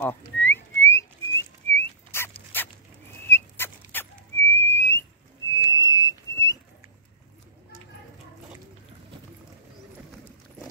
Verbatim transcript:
Ờ.